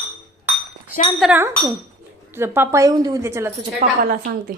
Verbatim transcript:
शांत राहा तू. तुझा पप्पा येऊन देऊ दे, चला तुझ्या पप्पाला सांगते.